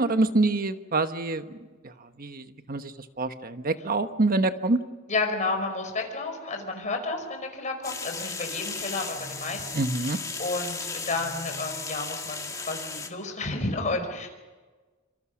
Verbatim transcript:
Oder müssen die quasi ja, wie wie kann man sich das vorstellen? Weglaufen, wenn der kommt? Ja, genau, man muss weglaufen. Also, man hört das, wenn der Killer kommt. Also, nicht bei jedem Killer, aber bei den meisten. Mhm. Und dann, ähm, ja, muss man quasi losrennen und